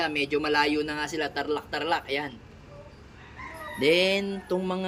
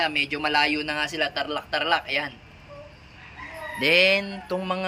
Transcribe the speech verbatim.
Medyo malayo na nga sila, Tarlac, Tarlac, ayan. Then, itong mga